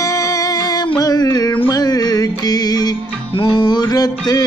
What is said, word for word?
मर मर की मूरत